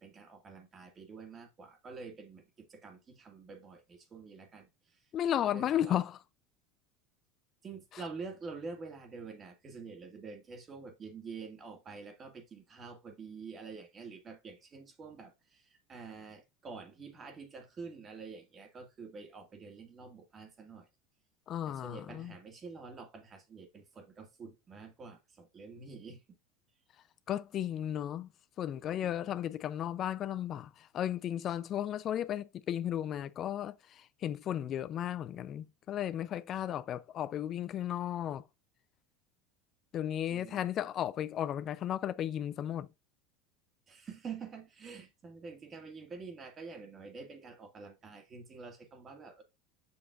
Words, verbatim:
เป็นการออกกำลังกายไปด้วยมากกว่า ก็เลยเป็นเหมือนกิจกรรมที่ทำบ่อยๆในช่วงนี้แล้วกัน ไม่ร้อนบ้างเหรอ จริงเราเลือกเราเลือกเวลาเดินนะคือส่วนใหญ่เราจะเดินแค่ช่วงแบบเย็นๆออกไปแล้วก็ไปกินข้าวพอดีอะไรอย่างเงี้ยหรือแบบอย่างเช่นช่วงแบบอ่าก่อนที่พระอาทิตย์จะขึ้นอะไรอย่างเงี้ยก็คือไปออกไปเดินเล่นรอบหมู่บ้านซะหน่อยอ๋อแต่ส่วนใหญ่ปัญหาไม่ใช่ร้อนหรอกปัญหาส่วนใหญ่เป็นฝนกับฝุ่นมากกว่าสองเรื่องนี้ ก็จริงเนาะฝุ่นก็เยอะทำกิจกรรมนอกบ้านก็ลำบากเอาจริงๆตอนช่วงช่วงที่ไปไปยิงพารูมาก็เห็นฝุ่นเยอะมากเหมือนกัน ก็เลยไม่ค่อยกล้าจะออกแบบออกไปวิ่งข้างนอกเดี๋ยวนี้แทนที่จะออกไปออกกำลังกายข้างนอกก็เลยไปยิมซะหมด ใช่แต่จริงๆการไปยิมก็ดีนะก็อย่างน้อยๆได้เป็นการออกกำลังกายคือจริงๆเราใช้คำว่าแบบ